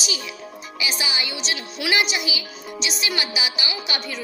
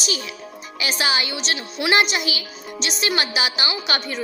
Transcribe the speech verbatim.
अच्छी है। ऐसा आयोजन होना चाहिए जिससे मतदाताओं का भी